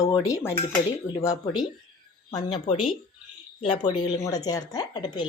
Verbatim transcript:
പൊടി, മല്ലിപ്പൊടി, ഉലുവാപ്പൊടി, മഞ്ഞൾപ്പൊടി എല്ലാ പൊടികളും കൂടെ ചേർത്ത് അടുപ്പിൽ